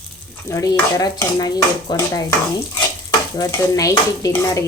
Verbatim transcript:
ನೋಡಿ ಈ ಥರ ಚೆನ್ನಾಗಿ ಹುರ್ಕೊತಾ ಇದ್ದೀನಿ. ಇವತ್ತು ನೈಟ್ ಡಿನ್ನರ್ಗೆ